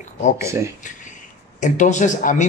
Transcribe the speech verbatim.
Ok. Sí. Entonces, a mí